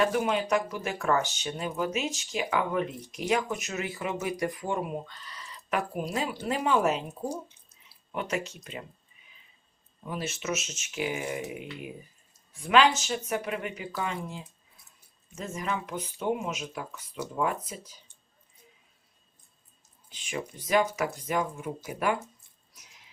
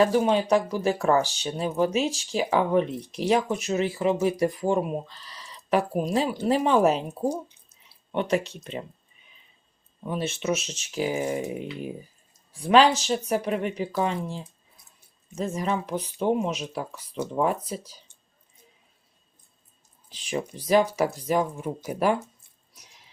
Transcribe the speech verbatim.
Я думаю, так буде краще. Не в водички, а в олійки. Я хочу їх робити форму таку, не, не маленьку, отакі прям. Вони ж трошечки і зменшаться при випіканні. Десь грам по сто, може так сто двадцять. Щоб взяв, так взяв в руки, да?